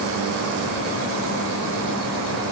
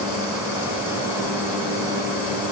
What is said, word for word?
(no speech)